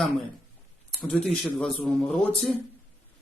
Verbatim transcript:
У дві тисячі двадцять другому році